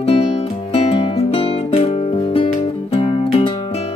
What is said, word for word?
(no speech)